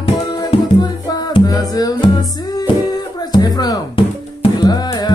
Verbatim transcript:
Mas eu nasci pra te refrão.